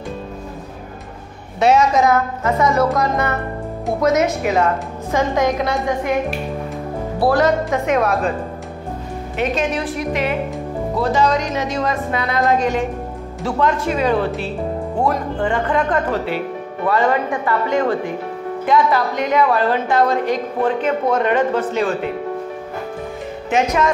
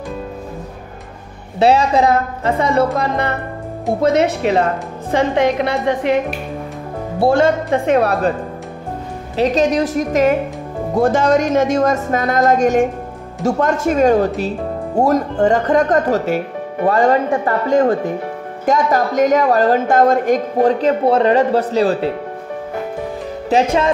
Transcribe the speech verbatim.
दया करा असा लोकांना उपदेश केला. संत एकनाथ जसे बोलत तसे वागत. एके दिवशी ते गोदावरी नदीवर स्नानाला गेले. दुपारची वेळ होती. ऊन रखरखत होते. वाळवंट तापले होते. त्या तापलेल्या वाळवंटावर एक पोरके पोर रडत बसले होते. त्याच्या